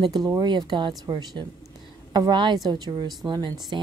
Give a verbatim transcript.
the glory of God's worship. Arise, O Jerusalem, and stand